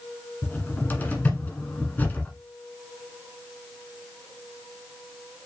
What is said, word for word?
(no speech)